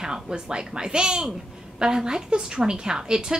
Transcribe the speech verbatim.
count was like my thing. But I like this twenty count. It took